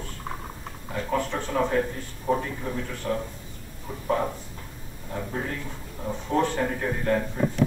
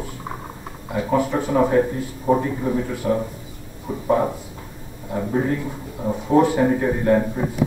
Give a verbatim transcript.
uh, construction of at least forty kilometers of footpaths, uh, building uh, four sanitary landfills